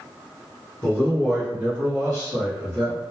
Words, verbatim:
The little wife never lost sight of that